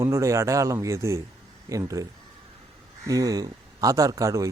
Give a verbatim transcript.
உன்னுடைய அடையாளம் எது என்று நீ ஆதார் கார்டு வை